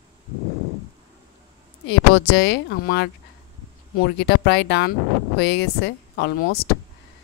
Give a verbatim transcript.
এই পর্যায়ে আমার মুরগিটা প্রায় ডান হয়ে গেছে অলমোস্ট।